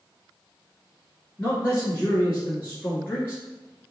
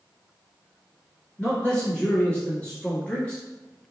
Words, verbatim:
Not less injurious than strong drinks